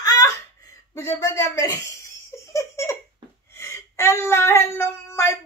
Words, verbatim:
Ah! Hello, hello, my